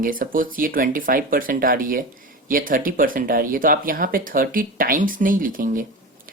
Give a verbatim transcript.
suppose ये पच्चीस percent आ रही है, ये तीस परसेंट आ रही है, तो आप यहाँ पे तीस टाइम्स नहीं लिखेंगे,